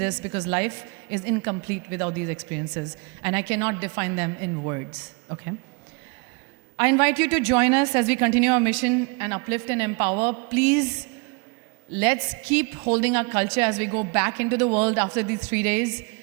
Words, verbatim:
this because life is incomplete without these experiences, and I cannot define them in words, okay? I invite you to join us as we continue our mission and uplift and empower. Please, let's keep holding our culture as we go back into the world after these three days.